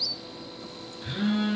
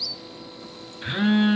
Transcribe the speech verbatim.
(no speech)